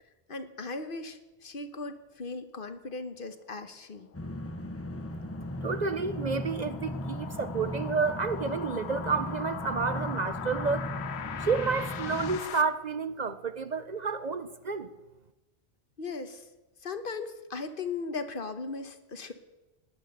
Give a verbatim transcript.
And I wish she could feel confident just as she. Totally, maybe if we keep supporting her and giving little compliments about her natural look, she might slowly start feeling comfortable in her own skin. Yes, sometimes I think the problem is sh-